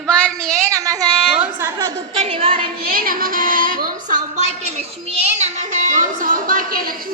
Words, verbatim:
நிவாரணியே நமக. ஓம் சர்வ துக்க நிவாரணியே நமக. ஓம் சௌபாக்கிய லட்சுமியே நமக. ஓம் சௌபாக்கிய லட்சுமி